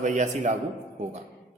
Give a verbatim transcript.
बयासी लागू होगा।